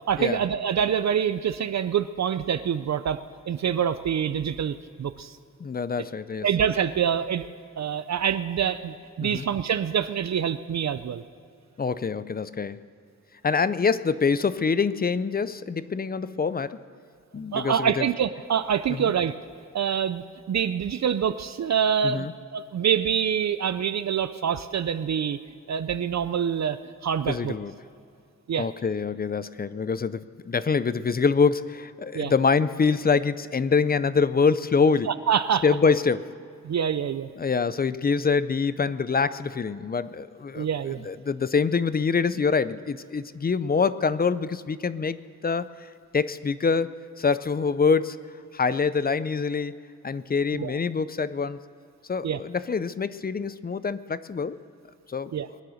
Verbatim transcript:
I think Yeah. that that is a very interesting and good point that you brought up in favor of the digital books. Tha- It, that's right. Yes. it does help. Uh, it, uh, and uh, these functions definitely help me as well. Okay. Okay. That's great. And and yes, the pace of reading changes depending on the format Uh, because uh, I with the. think uh, I think you're right. Uh, the digital books, uh, Mm-hmm. maybe I'm reading a lot faster than the uh, than the normal uh, hardback Physical books. book. Yeah, Okay, okay, that's great. Because of the, definitely with the physical books, uh, yeah, the mind feels like it's entering another world slowly, step by step. yeah, yeah, yeah, Uh, Yeah, so it gives a deep and relaxed feeling. But uh, uh, yeah, yeah, the, the the same thing with the e-readers, you're right. It's it's give more control because we can make the text bigger, search for words, highlight the line easily, and carry many books at once. So yeah, uh, definitely, this makes reading smooth and flexible. So yeah.